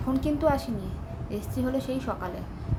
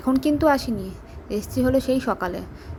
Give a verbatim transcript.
এখন কিন্তু আসিনি, এসছি হলো সেই সকালে।